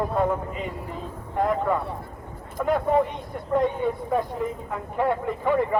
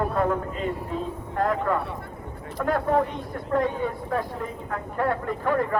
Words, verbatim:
column in the aircraft. And therefore each display is specially and carefully choreographed